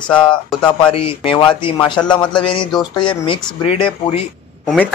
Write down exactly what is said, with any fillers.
ऐसा तोतापारी मेवाती माशाल्लाह, मतलब यानी दोस्तों ये मिक्स ब्रीड है पूरी। उम्मीद